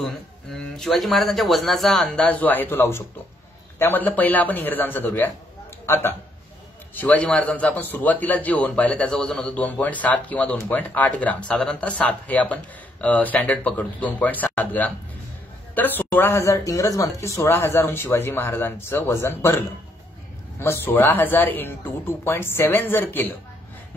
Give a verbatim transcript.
शिवाजी महाराजांच्या वजनाचा अंदाज जो आहे तो लावू शकतो. त्यामधलं पहिलं आपण इंग्रजांचा धरूया. आता शिवाजी महाराजांचा आपण सुरुवातीला जे होऊन पाहिलं त्याचं वजन होतं दोन पॉईंट सात किंवा दोन पॉईंट आठ ग्राम, साधारणतः सात हे आपण स्टँडर्ड पकडतो, दोन पॉईंट सात ग्राम. तर सोळा हजार इंग्रज म्हणतात की सोळा हजारहून शिवाजी महाराजांचं वजन भरलं. मग सोळा हजार इंटू टू पॉईंट सेव्हन जर केलं